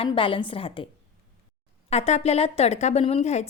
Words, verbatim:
Unbalance राहते. आता आपल्याला तडका बनवून घ्यायचा